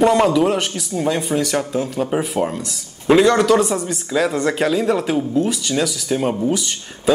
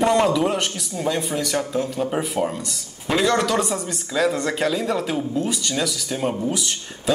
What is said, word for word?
Para o amador, acho que isso não vai influenciar tanto na performance. O legal de todas essas bicicletas é que além dela ter o boost, né, o sistema boost,